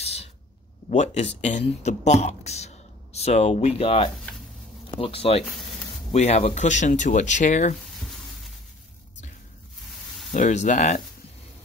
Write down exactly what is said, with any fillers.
what is in the box. So we got, looks like we have a cushion to a chair. There's that.